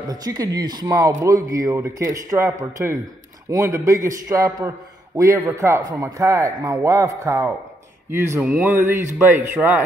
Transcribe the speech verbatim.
But you could use small bluegill to catch striper too. One of the biggest striper we ever caught from a kayak, my wife caught using one of these baits right